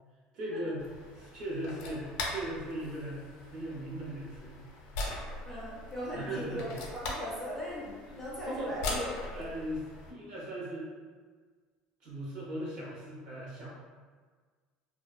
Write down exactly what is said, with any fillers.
这个确实是，确实是一个很有名的例子。嗯，有很多有特色，但是能猜出来。呃，应该算是主食或者小食，呃，小